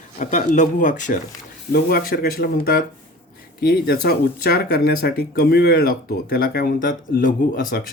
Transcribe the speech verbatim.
आता लघु अक्षर, लघु अक्षर कशाला म्हणतात की ज्याचा उच्चार करण्यासाठी कमी वेळ लागतो त्याला काय म्हणतात, लघु अक्षर